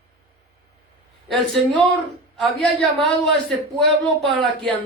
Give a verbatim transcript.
El Señor había llamado a este pueblo para que